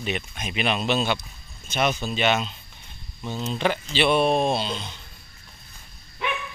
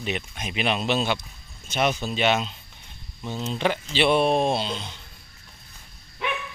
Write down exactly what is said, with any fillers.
เด็ดให้พี่น้องเบิ้งครับชาวสวนยางเมืองระยอง